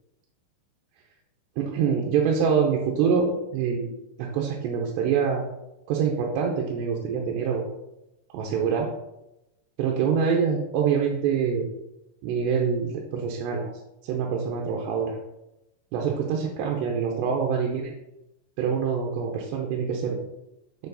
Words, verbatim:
Yo he pensado en mi futuro, eh, las cosas que me gustaría, cosas importantes que me gustaría tener o, o asegurar. Creo que una de ellas, obviamente, mi nivel profesional, ser una persona trabajadora. Las circunstancias cambian y los trabajos van y vienen, pero uno como persona tiene que ser